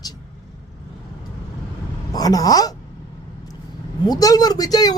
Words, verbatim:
ஆனா முதல்வர் விஜய்